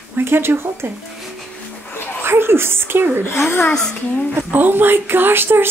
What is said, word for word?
Why can't you hold it? Why are you scared? I'm not scared. Oh my gosh, they're